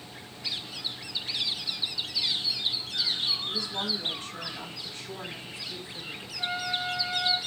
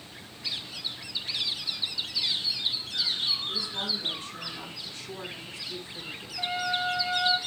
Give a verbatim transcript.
This one lecture, I'm not for sure, and it's good for the